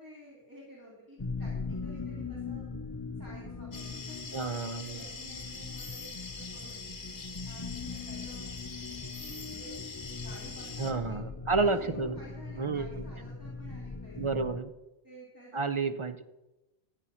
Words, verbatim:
ते हे केलं होतं, की प्रॅक्टिकली त्यांनी कसं सायन्स वापरलं. म्हणजे हां, हां, हां, हां. एक्सपेरिमेंट्स वगैरे कसं करून आणि त्याचं म्हणजे गाडी हां, हां, बनवण्यासाठी हां. आलं त्याचे लक्षात. पण फायदा आहे. हं, गाडी हं. चालवता पण आली पाहिजे. बरोबर आहे. ते त्याचं आली पाहिजे.